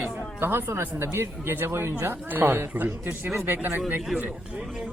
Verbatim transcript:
Daha sonrasında bir gece boyunca e, Kirşimiz beklemek bekleyecek.